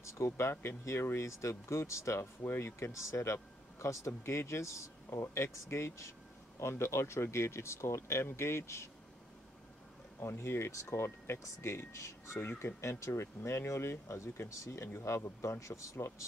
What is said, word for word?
Let's go back, and here is the good stuff where you can set up custom gauges or X gauge. On the ultra gauge it's called M gauge. On here it's called X gauge. So you can enter it manually, as you can see, and you have a bunch of slots.